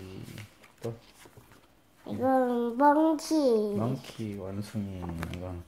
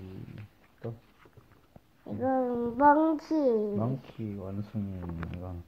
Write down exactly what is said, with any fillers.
이건 멍키. 멍키 원숭이. 이건